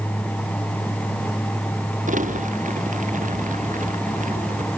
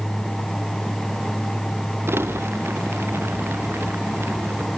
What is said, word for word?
(no speech)